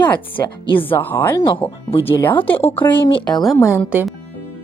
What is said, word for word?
вчаться із загального виділяти окремі елементи.